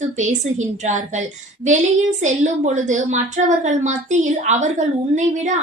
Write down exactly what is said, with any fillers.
பார்த்து பேசுகின்றார்கள். வெளியில் செல்லும் பொழுது மற்றவர்கள் மத்தியில் அவர்கள் உன்னை விட